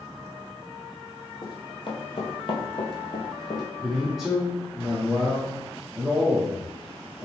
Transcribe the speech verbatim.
Benito, Manuel, and all of them